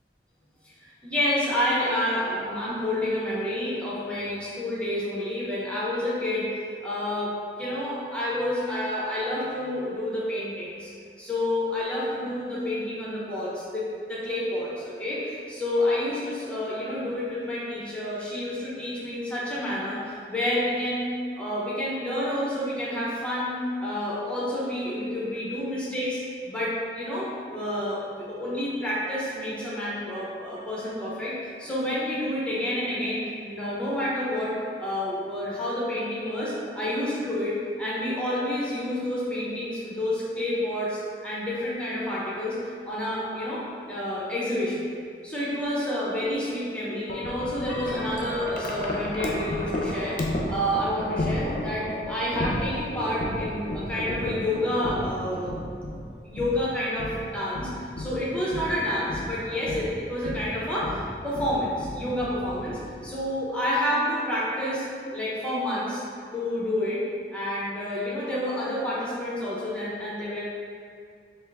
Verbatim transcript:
Yes, I, I um, I'm holding a memory of my school days only. When I was a kid, uh, you know, I was uh, I love to do the paintings. So I love to do the painting on the pots, the the clay pots. Okay, so I used to uh, you know do it with my teacher. She used to teach me in such a manner where we can uh, we can learn also, we can have fun. Uh, also, we we could- we do mistakes, but you know uh, only practice makes a man uh, a person perfect. So when we do it again and again, no, no matter what uh, or how the painting was, I used to do it, and we always use those paintings, those clay pots and different kind of articles on a you know uh, exhibition. So it was a very sweet memory. And also there was another uh, so memory I really used to share. uh, I want to share that I have taken part in a kind of a yoga uh, yoga kind of dance. So it was not a dance, but yes, it, it was a kind of a performance, yoga performance. So I have to practice like for months to do it. And uh, you know there were other participants also then, and they were